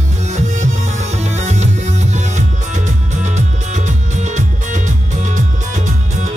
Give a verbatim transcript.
(no speech)